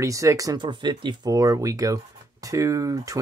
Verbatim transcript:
thirty-six, and for fifty-four we go two twenty.